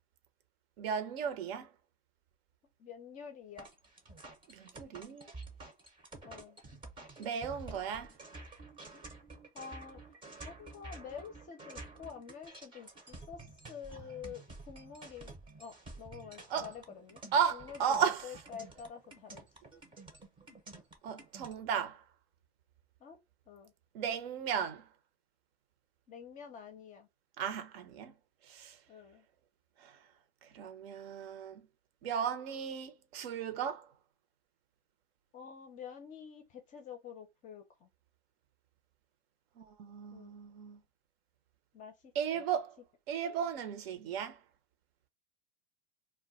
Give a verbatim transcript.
면 요리야? 면 요리야. 면 요리? 어. 매운 거야? 어, 뭔가 매울 수도 있고 안 매울 수도 있고 소스 국물이 어 너무 다르거든요. 어? 국물이 어? 어떨까에 따라서 다르지. 어 정답. 어? 어. 냉면. 냉면 아니야. 아 아니야? 응. 그러면 면이 굵어? 어 면이 대체적으로 굵어. 어... 음. 맛있어. 일본 일본 음식이야?